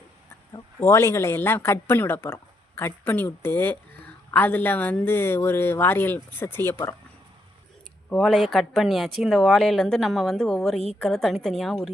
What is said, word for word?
ஓலைகளை எல்லாம் கட் பண்ணி விட போகிறோம். கட் பண்ணி விட்டு அதில் வந்து ஒரு வாரியல் செய்ய போகிறோம். ஓலையை கட் பண்ணியாச்சு. இந்த ஓலையிலேருந்து நம்ம வந்து ஒவ்வொரு ஈக்களை தனித்தனியாக உரி